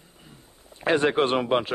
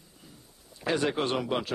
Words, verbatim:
Ezek azonban csak